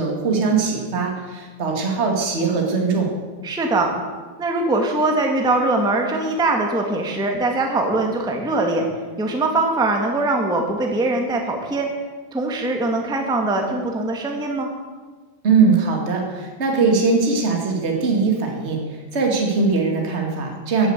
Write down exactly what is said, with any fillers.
互相启发，保持好奇和尊重。是的，那如果说在遇到热门儿、争议大的作品时，大家讨论就很热烈，有什么方法能够让我不被别人带跑偏，同时又能开放的听不同的声音吗？嗯，好的，那可以先记下自己的第一反应，再去听别人的看法，这样